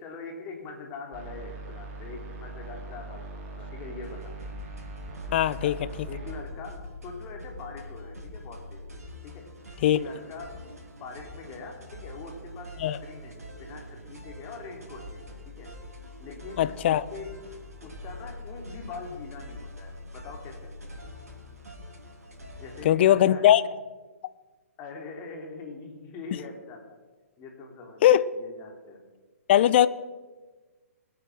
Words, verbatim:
चलो एक एक मजेदार वाला है सुनाते हैं, एक मजेदार वाला, ठीक है ये बता। हाँ ठीक है ठीक है। एक लड़का, सोच लो ऐसे बारिश हो रहा है, ठीक है बहुत तेज, ठीक है ठीक। लड़का बारिश में गया, ठीक है, वो उसके पास छतरी नहीं, बिना छतरी के गया और रेनकोट के, ठीक है, लेकिन अच्छा उसका ना एक भी बाल गीला नहीं होता है, बताओ कैसे? क्योंकि वो गंजा। अरे ये अच्छा, ये तुम समझ, ये जानते हो। चलो चलो